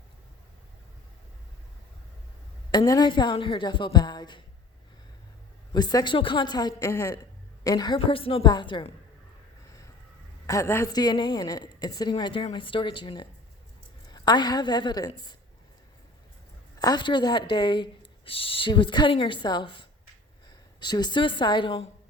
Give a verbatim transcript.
And then I found her duffel bag with sexual contact in it in her personal bathroom. That has D N A in it. It's sitting right there in my storage unit. I have evidence. After that day, she was cutting herself. She was suicidal.